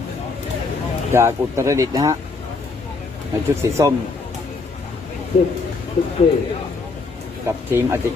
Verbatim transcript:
จากอุตรดิตถ์นะฮะในชุดสีส้มกับทีมอาจิ